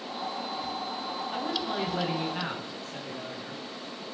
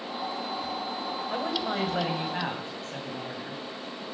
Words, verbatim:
I wouldn't mind letting you out, said the governor.